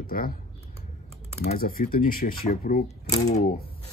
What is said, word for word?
tá? Mais a fita de enxertia pro, pro